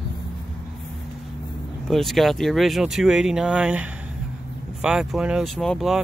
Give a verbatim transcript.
But it's got the original two eighty-nine five point oh small block